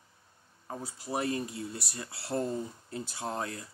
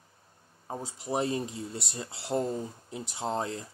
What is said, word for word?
I was playing you this whole entire